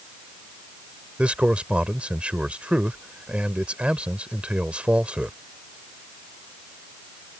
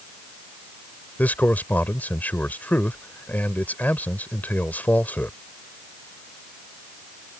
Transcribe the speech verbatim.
This correspondence ensures truth, and its absence entails falsehood.